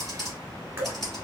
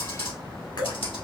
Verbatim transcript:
Go.